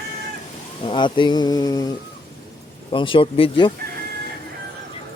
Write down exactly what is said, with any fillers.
ang ating pang short video.